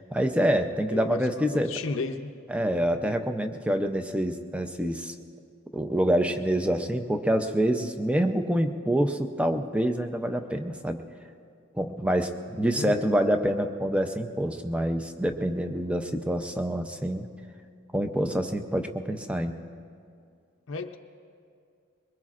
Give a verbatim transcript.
Mas é, tem que dar uma Mas o pesquisa. chinês, né? É, eu até recomendo que olhe nesses, nesses lugares chineses assim, porque às vezes, mesmo com imposto, talvez ainda vale a pena, sabe? Bom, mas de certo vale a pena quando é sem imposto, mas dependendo da situação assim, com imposto assim pode compensar, hein? Né?